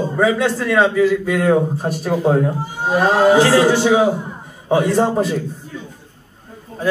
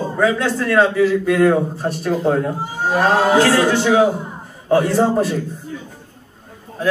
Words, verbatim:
랩레슨이라는 뮤직비디오 같이 찍었거든요. 기대해주시고 어, 인사 한 번씩.